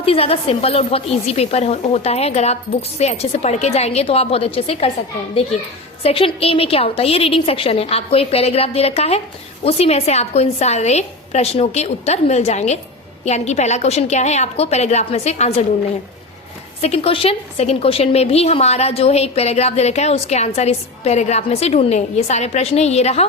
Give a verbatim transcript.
बहुत ही ज़्यादा सिंपल और बहुत इजी पेपर होता है। अगर आप बुक्स से अच्छे से पढ़ के जाएंगे तो आप बहुत अच्छे से कर सकते हैं। देखिए सेक्शन ए में क्या होता है, ये रीडिंग सेक्शन है। आपको एक पैराग्राफ दे रखा है, उसी में से आपको इन सारे प्रश्नों के उत्तर मिल जाएंगे। यानी कि पहला क्वेश्चन क्या है, आपको पैराग्राफ में से आंसर ढूंढने हैं। सेकंड क्वेश्चन सेकंड क्वेश्चन में भी हमारा जो है एक पैराग्राफ दे रखा है, उसके आंसर इस पैराग्राफ में से ढूंढने हैं। ये सारे प्रश्न है, ये रहा।